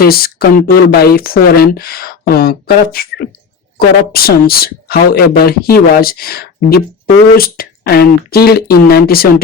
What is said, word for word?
is controlled by foreign uh, corrupt, corruptions. However, he was deposed and killed in nineteen seventy.